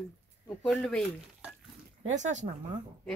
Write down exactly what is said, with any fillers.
ఉప్పులు వేయి వేసేసినమ్మా.